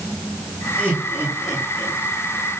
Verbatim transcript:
(no speech)